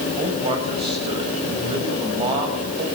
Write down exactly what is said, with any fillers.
Homepark is de, de normaal